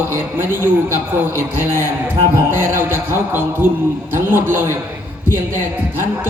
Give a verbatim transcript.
เอ็ดไม่ได้อยู่กับโฟเอ็ดไทยแลนด์แต่เราจะเข้ากองทุนทั้งหมดเลยเพียงแต่ท่าน